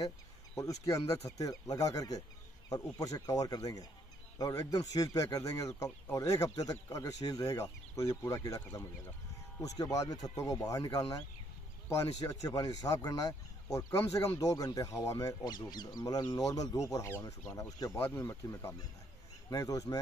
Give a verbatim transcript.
और उसके अंदर छत्ते लगा करके और ऊपर से कवर कर देंगे और एकदम सील पैक कर देंगे। और एक हफ्ते तक अगर सील रहेगा तो ये पूरा कीड़ा ख़त्म हो जाएगा। उसके बाद में छत्तों को बाहर निकालना है, पानी से अच्छे पानी से साफ़ करना है और कम से कम दो घंटे हवा में और धूप मतलब नॉर्मल धूप और हवा में सुखाना है। उसके बाद में मक्खी में काम लेना है, नहीं तो इसमें